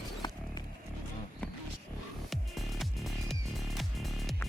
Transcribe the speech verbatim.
(no speech)